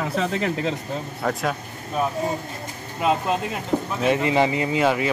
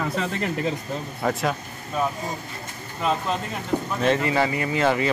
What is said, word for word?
से आधे घंटे का रास्ता है। अच्छा रात को रात को आधे घंटे। मेरी नानी अम्मी आ गई।